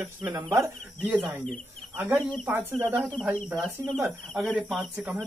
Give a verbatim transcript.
इसमें नंबर दिए जाएंगे। अगर ये पांच से ज्यादा है तो भाई बयासी नंबर, अगर ये पांच से कम है